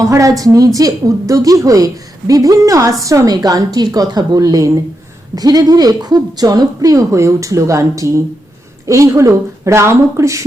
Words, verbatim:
মহারাজ নিজে উদ্যোগী হয়ে বিভিন্ন আশ্রমে গানটির কথা বললেন। ধীরে ধীরে খুব জনপ্রিয় হয়ে উঠল গানটি। এই হলো রামকৃষ্ণ